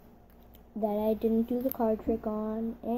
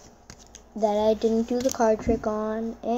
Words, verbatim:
that I didn't do the card trick on,